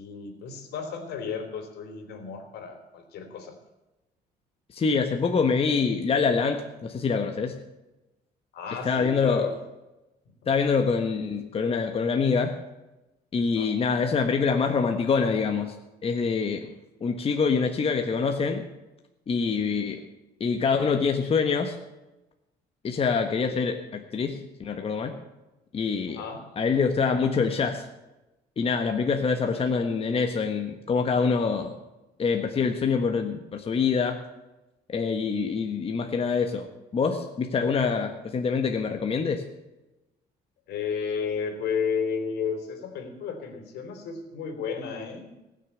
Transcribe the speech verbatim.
y pues es bastante abierto, estoy de humor para cualquier cosa. Sí, hace poco me vi La La Land, no sé si la conoces. Ah, Estaba sí, claro. viéndolo, estaba viéndolo con, con una, con una amiga y Ajá. nada, es una película más romanticona, digamos. Es de un chico y una chica que se conocen y, y cada uno tiene sus sueños. Ella quería ser actriz, si no recuerdo mal, y Ah, a él le gustaba mucho el jazz. Y nada, la película se va desarrollando en, en eso, en cómo cada uno eh, percibe el sueño por, por su vida eh, y, y- y más que nada eso. ¿Vos viste alguna recientemente que me recomiendes? eh, pues esa película que mencionas es muy buena, ¿eh?